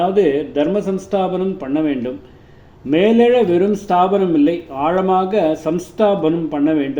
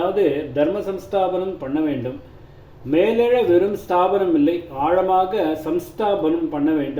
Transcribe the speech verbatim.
அதாவது தர்ம சம்ஸ்தாபனம் பண்ண வேண்டும். மேலெழ வெறும் ஸ்தாபனம் இல்லை, ஆழமாக சம்ஸ்தாபனம் பண்ண வேண்டும்.